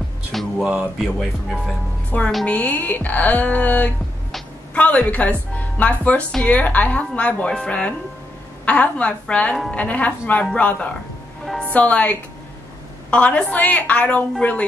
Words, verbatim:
to uh, be away from your family? For me, uh, probably because my first year I have my boyfriend, I have my friend, and I have my brother. So like, honestly, I don't really